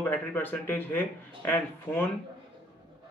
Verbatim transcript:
battery percentage है and phone